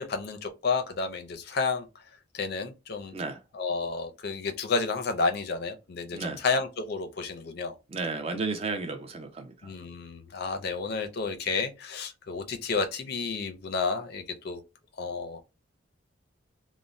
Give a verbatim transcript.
받는 쪽과 그다음에 인제 사양되는 좀 네. 어 그 이게 두 가지가 항상 나뉘잖아요. 근데 인제 좀 네. 사양 쪽으로 보시는군요. 네. 완전히 사양이라고 생각합니다. 음. 아 네. 오늘 또 이렇게 그 오티티와 티비 문화 이렇게 또 어